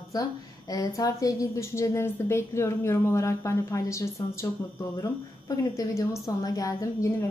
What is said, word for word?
E, tarifle ilgili düşüncelerinizi bekliyorum. Yorum olarak benimle paylaşırsanız çok mutlu olurum. Bugünlük de videomun sonuna geldim. Yeni ve